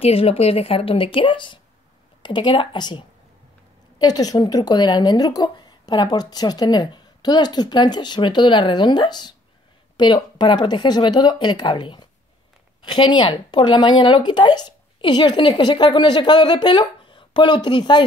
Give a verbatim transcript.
quieres lo puedes dejar donde quieras, que te queda así. Esto es un truco del almendruco para sostener todas tus planchas, sobre todo las redondas, pero para proteger sobre todo el cable. Genial, por la mañana lo quitáis y si os tenéis que secar con el secador de pelo, pues lo utilizáis.